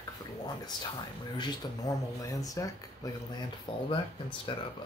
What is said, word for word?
for the longest time when it was just a normal land stack, like a land fallback instead of a